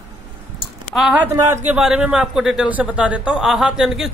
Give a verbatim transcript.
आहत नाद के बारे में मैं आपको डिटेल से बता देता हूँ। आहत यानी कि